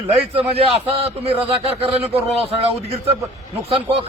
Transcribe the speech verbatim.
लईच म्हणजे असं तुम्ही रजाकार करायला नको. सगळ्या उदगीरचं नुकसान